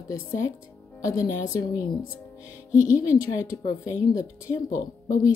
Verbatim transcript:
the sect of the Nazarenes. He even tried to profane the temple, but we